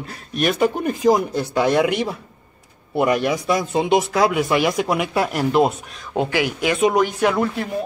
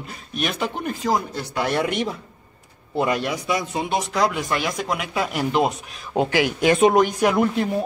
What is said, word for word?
Y esta conexión está ahí arriba. Por allá están, son dos cables, allá se conecta en dos. Ok, eso lo hice al último.